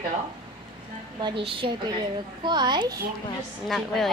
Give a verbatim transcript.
Go. Body shape okay. Requires, well, not really.